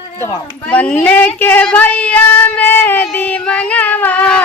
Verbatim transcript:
बनने के भैया मेहंदी मंगवा